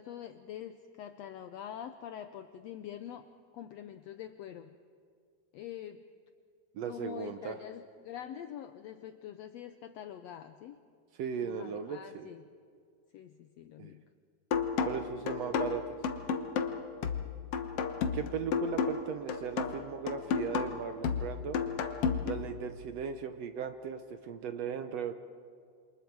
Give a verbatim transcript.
Esto de- descatalogadas para deportes de invierno, complementos de cuero. Eh, La como de segunda, tallas grandes o defectuosas y descatalogadas, ¿sí? sí, en el Ay, outlet, ah, sí. sí. Sí, sí, sí, Sí. lógico. Por eso son más baratas. ¿Qué película pertenece a la filmografía de Marlon Brando? La Ley del Silencio, Gigante, Hasta el fin del enredo.